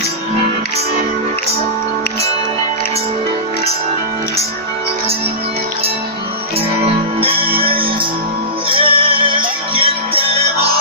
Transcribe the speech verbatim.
(no speech)